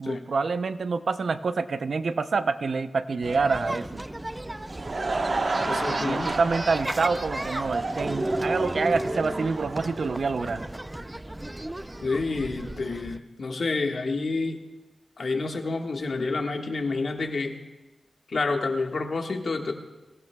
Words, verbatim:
Sí. Probablemente no pasen las cosas que tenían que pasar para que, le, para que llegaran a eso. Si él está mentalizado como que no, este, haga lo que haga, ese va a ser mi propósito y lo voy a lograr. Sí, te, no sé, ahí, ahí no sé cómo funcionaría la máquina. Imagínate que, claro, cambió el propósito,